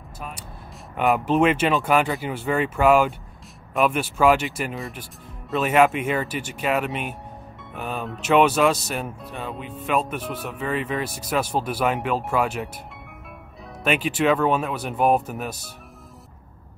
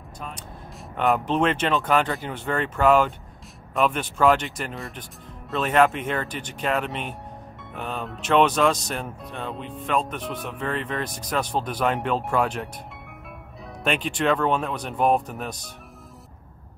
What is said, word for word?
Uh, Blue Wave General Contracting was very proud of this project, and we're just really happy Heritage Academy um, chose us, and uh, we felt this was a very, very successful design build project. Thank you to everyone that was involved in this.